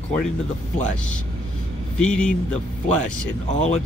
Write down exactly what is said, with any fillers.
according to the flesh, feeding the flesh in all its